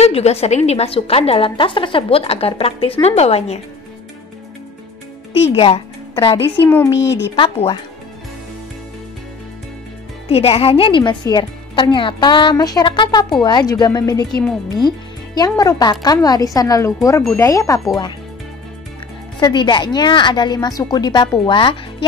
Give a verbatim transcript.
juga sering dimasukkan dalam tas tersebut agar praktis membawanya. tiga. Tradisi mumi di Papua. Tidak hanya di Mesir, ternyata masyarakat Papua juga memiliki mumi yang merupakan warisan leluhur budaya Papua. Setidaknya ada lima suku di Papua yang